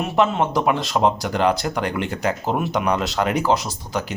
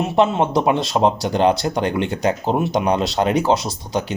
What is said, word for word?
ধূমপান মদ্যপানের স্বভাব যাদের আছে তারা এগুলিকে ত্যাগ করুন, তা না হলে শারীরিক অসুস্থতা